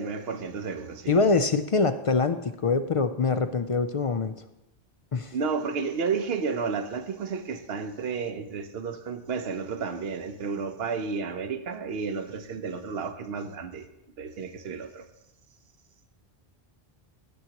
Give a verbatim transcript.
nueve por ciento seguro, sí. Iba a decir que el Atlántico, eh, pero me arrepentí al último momento. No, porque yo, yo dije yo no, el Atlántico es el que está entre, entre estos dos, pues el otro también, entre Europa y América, y el otro es el del otro lado que es más grande, entonces tiene que ser el otro.